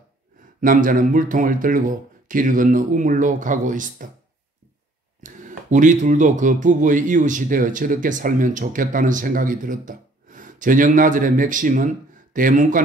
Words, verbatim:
남자는 물통을 들고 길을 건너 우물로 가고 있었다. 우리 둘도 그 부부의 이웃이 되어 저렇게 살면 좋겠다는 생각이 들었다. 저녁 나절의 맥심은 대문간